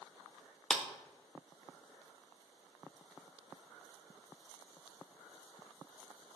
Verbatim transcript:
(no speech)